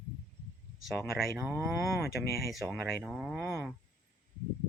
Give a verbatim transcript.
สองอะไรเนาะเจ้าแม่ให้สองอะไรเนาะ